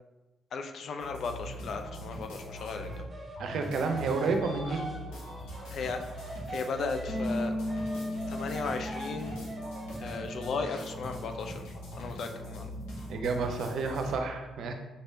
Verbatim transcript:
ألف وتسعمية وأربعتاشر، لا ألف وتسعمية وأربعتاشر مش هغير الإجابة. آخر كلام. هي قريبة من دي. هي هي بدأت في تمانية وعشرين جولاي ألف وتسعمية وأربعتاشر، أنا متأكد منها. إجابة صحيحة صح.